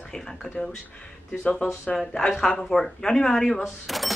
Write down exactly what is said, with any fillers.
geven aan cadeaus. Dus dat was uh, de uitgave voor januari was